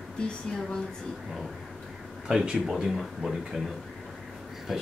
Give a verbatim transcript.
D C 要忘记。哦，他有去 boarding 吗 ？boarding camp 吗？